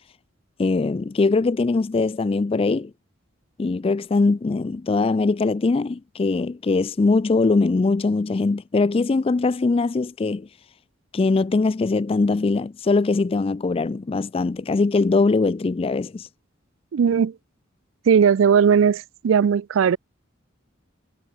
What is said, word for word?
eh, que yo creo que tienen ustedes también por ahí, y yo creo que están en toda América Latina, que, que es mucho volumen, mucha, mucha gente. Pero aquí sí encontrás gimnasios que, que no tengas que hacer tanta fila, solo que sí te van a cobrar bastante, casi que el doble o el triple a veces. Mm, sí, ya se vuelven es ya muy caro.